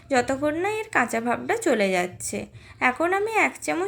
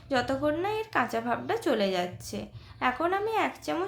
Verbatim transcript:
যতক্ষণ না এর কাঁচা ভাবটা চলে যাচ্ছে। এখন আমি এক চামচ